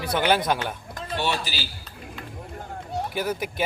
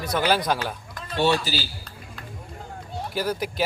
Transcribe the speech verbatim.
मी सगळ्यांक सांगला four three की आता ते